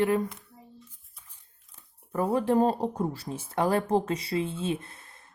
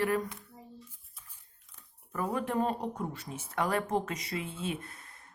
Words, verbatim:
Проводимо окружність, але поки що її